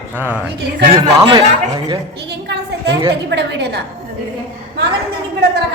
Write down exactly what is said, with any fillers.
ಮಾಮ